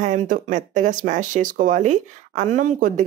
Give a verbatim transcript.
సహాయంతో మెత్తగా స్మాష్ చేసుకోవాలి. అన్నం కొద్దిగా